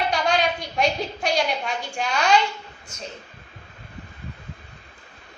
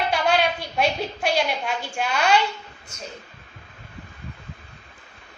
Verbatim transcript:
તમારાથી ભયભીત થઈ અને ભાગી જાય છે.